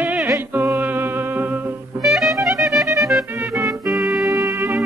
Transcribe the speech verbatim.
(no speech)